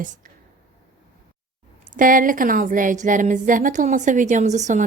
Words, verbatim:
Değerli kanal izləyicilərimiz, zəhmət olmasa videomuzu sona